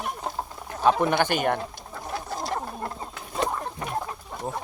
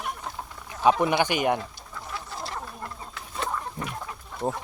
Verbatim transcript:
Hapon na kasi yan. Oh.